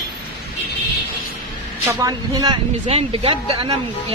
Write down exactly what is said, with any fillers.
طبعا هنا الميزان بجد انا